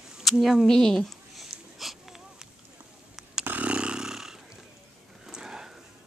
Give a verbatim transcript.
Yummy.